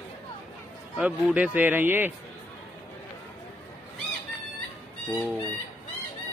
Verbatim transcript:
और बूढ़े शेर हैं ये। ओ